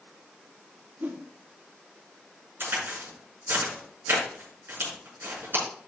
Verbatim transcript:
(no speech)